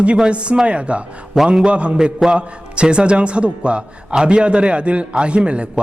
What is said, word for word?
서기관 스마야가 왕과 방백과 제사장 사독과 아비아달의 아들 아히멜렉과